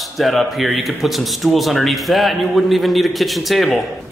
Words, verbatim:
set up here. You could put some stools underneath that and you wouldn't even need a kitchen table.